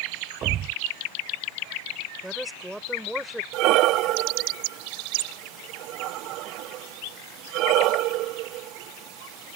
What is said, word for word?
Let us go up and worship.